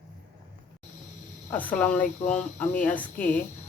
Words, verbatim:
আসসালামু আলাইকুম। আমি আজকে